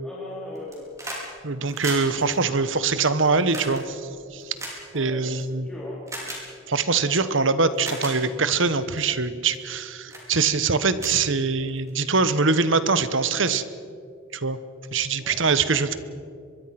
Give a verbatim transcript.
Donc euh, franchement, je me forçais clairement à aller, tu vois. Et euh, franchement, c'est dur quand là-bas, tu t'entends avec personne. En plus, euh, tu... tu sais, c'est... en fait, c'est... dis-toi, je me levais le matin, j'étais en stress, tu vois. Je me suis dit, putain, est-ce que je...